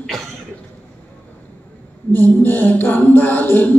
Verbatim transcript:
നിന്നെ കണ്ടാലും